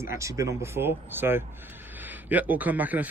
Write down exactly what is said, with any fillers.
actually been on before. So yeah, we'll come back in a